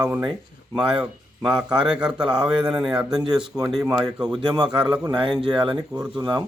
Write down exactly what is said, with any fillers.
ఉన్నాయి. మా మా కార్యకర్తల ఆవేదనని అర్థం చేసుకోండి, మా యొక్క ఉద్యమకారులకు న్యాయం చేయాలని కోరుతున్నాం.